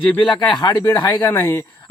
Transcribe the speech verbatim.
जे बिला काय हाडबीड आहे का नाही